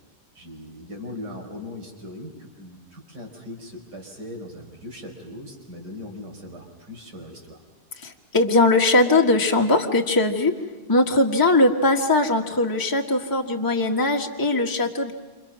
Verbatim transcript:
J'ai également lu un roman historique où toute l'intrigue se passait dans un vieux château, ce qui m'a donné envie d'en savoir plus sur leur histoire. Eh bien, le château de Chambord que tu as vu montre bien le passage entre le château fort du Moyen Âge et le château